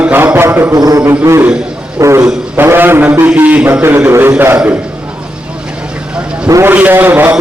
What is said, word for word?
காப்பாற்றப் போகிறோம் என்று ஒரு தவறான நம்பிக்கையை மக்களுக்கு விதைத்தார்கள். போலியான வாக்கு